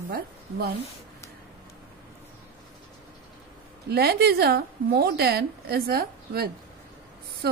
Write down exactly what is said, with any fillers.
Number one. Length is a more than is a width. So